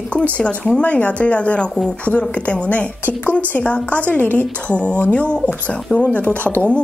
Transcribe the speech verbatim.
뒤꿈치가 정말 야들야들하고 부드럽기 때문에 뒤꿈치가 까질 일이 전혀 없어요. 이런 데도 다 너무